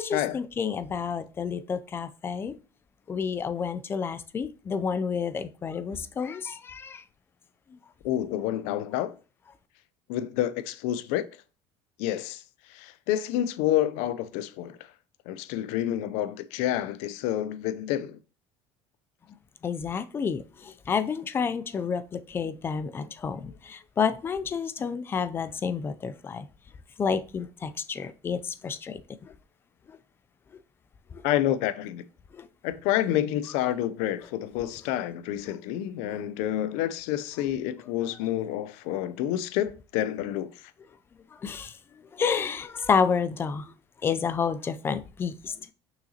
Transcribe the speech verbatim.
Just Right. thinking about the little cafe we uh, went to last week, the one with incredible scones. Oh, the one downtown with the exposed brick? Yes. Their scenes were out of this world. I'm still dreaming about the jam they served with them. Exactly. I've been trying to replicate them at home, but mine just don't have that same butterfly, flaky texture. It's frustrating. I know that feeling. I tried making sourdough bread for the first time recently, and uh, let's just say it was more of a doorstep than a loaf. Sourdough is a whole different beast.